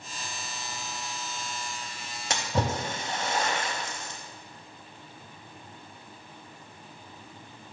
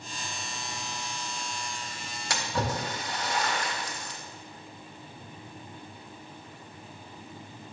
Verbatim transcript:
(no speech)